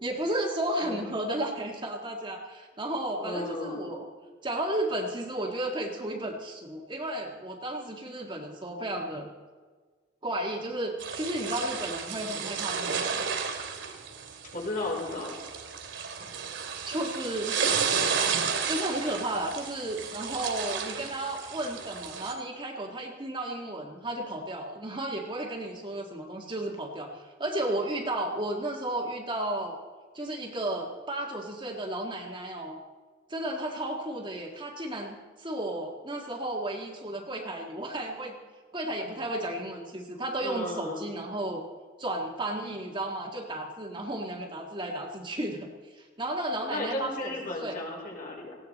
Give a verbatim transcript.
也不是说很合得来啦，大家。然后反正就是嗯我讲到日本，其实我觉得可以出一本书，因为我当时去日本的时候非常的怪异，就是就是你知道日本人会很害怕那个，我知道，我知道，就是就是很可怕啦，就是然后你跟他问什么，然后你一开口，他一听到英文他就跑掉了，然后也不会跟你说有什么东西，就是跑掉。而且我遇到我那时候遇到就是一个八九十岁的老奶奶哦，真的她超酷的耶，她竟然是我那时候唯一除了柜台以外会柜台也不太会讲英文，其实她都用手机然嗯后转翻译，你知道吗？就打字，然后我们两个打字来打字去的。然后那个老奶那你这奶八九次去日十岁，本想要去哪里啊？